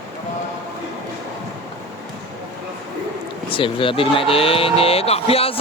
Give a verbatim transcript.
Sevgili bir Medine, Gapiyaz.